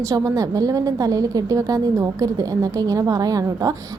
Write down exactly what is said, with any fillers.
ചുമന്ന് വല്ലവൻ്റെ തലയിൽ കെട്ടിവെക്കാൻ നീ നോക്കരുത് എന്നൊക്കെ ഇങ്ങനെ പറയാണ് കേട്ടോ.